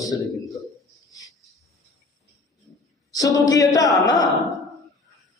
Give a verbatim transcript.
কিন্তু শুধু কি এটা না,